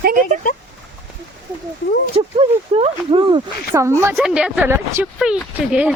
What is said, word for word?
ಹೇಗಿತ್ತು? ಚುಪ್ಪು ಇತ್ತು, ಸಮ್ಮ ಚಂದ ಆಯ್ತಲ್ಲ, ಚುಪ್ಪು ಇಟ್ಟಿದೆ.